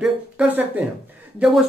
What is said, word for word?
कर सकते हैं। जब वो